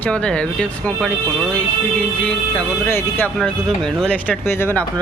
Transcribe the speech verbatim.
আমাদের হেভিটেক্স কোম্পানি পনেরো speed engine. তা বন্ধুরা এদিকে আপনারা কিন্তু ম্যানুয়াল স্টার্ট পেয়ে যাবেন। আপনারা